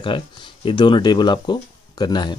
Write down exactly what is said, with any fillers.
है। ये दोनों टेबल आपको करना है।